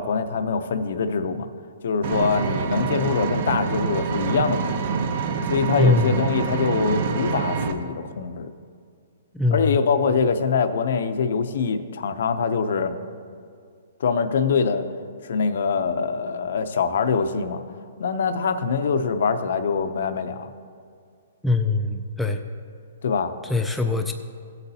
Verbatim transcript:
国内它没有分级的制度嘛，就是说你能接触的跟大接触的是一样的，所以它有些东西它就无法实际的控制。嗯、而且又包括这个现在国内一些游戏厂商，它就是专门针对的是那个、呃、小孩的游戏嘛，那那他肯定就是玩起来就没完没了。嗯，对，对吧？这也是我